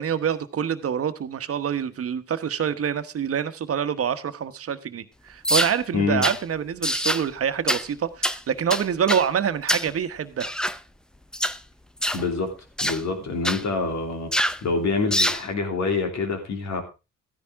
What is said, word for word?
وبياخدوا كل الدورات وما شاء الله في اخر الشهر تلاقي نفسه يلاقي نفسه طالع له ب عشرة خمستاشر ألف جنيه. هو انا عارف ان ده امم عارف انها بالنسبه للشغل والحياه حاجه بسيطه، لكن هو بالنسبه له هو عملها من حاجه بيحبها. بالظبط بالظبط ان انت لو بيعمل حاجه هوايه كده فيها